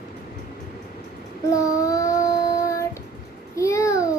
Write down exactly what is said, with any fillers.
Lord, you